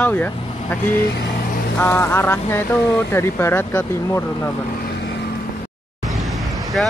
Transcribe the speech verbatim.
tahu ya. Tadi uh, arahnya itu dari barat ke timur, teman-teman.